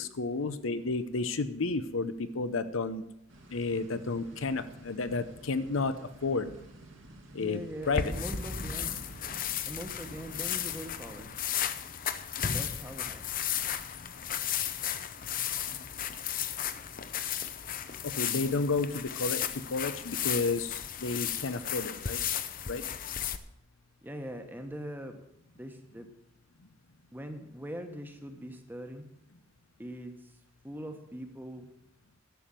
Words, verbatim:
schools they, they, they should be for the people that don't uh, that don't can aff- that, that cannot afford uh, Yeah, yeah. private. And most of the end, and most of the end, don't need to go to college. That's how it is. Okay, they don't go to the college to college because they can afford it, right? Right? Yeah, yeah. And uh, they sh- the when where they should be studying, it's full of people